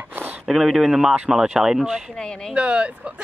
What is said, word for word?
They're going to be doing the marshmallow challenge. No, it's got